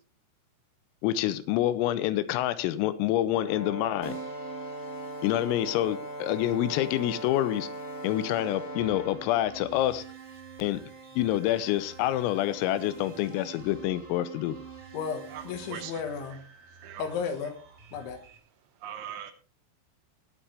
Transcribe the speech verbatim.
which is more one in the conscious, more one in the mind. You know what I mean? So again, we taking these stories and we trying to, you know, apply it to us. And, you know, that's just, I don't know. Like I said, I just don't think that's a good thing for us to do. Well, this is where, um, oh, go ahead, Lil. My bad. Uh,